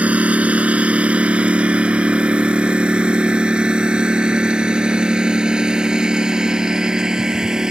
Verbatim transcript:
(no speech)